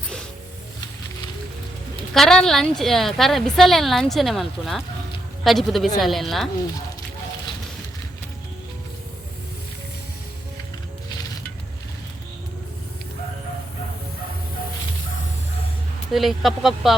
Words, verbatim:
Karan lunch ಕರ ಬಿಸಲೇನು ಲಂಚನೆ ಮಲ್ಪುನ ಕಜಿಪುದ ಬಿಸಲೇನ ಇಲ್ಲಿ ಕಪ್ಪು ಕಪ್ಪ